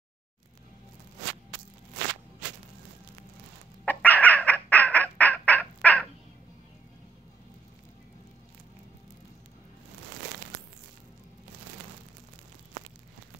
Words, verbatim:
(no speech)